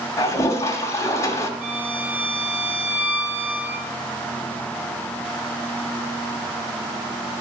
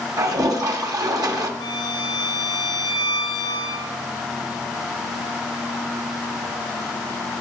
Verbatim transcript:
(no speech)